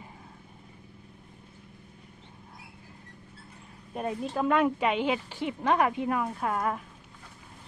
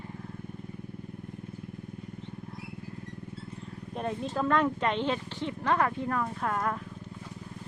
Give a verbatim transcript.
จะได้มีกำลังใจเฮ็ดคลิปเนาะค่ะพี่น้องค่ะ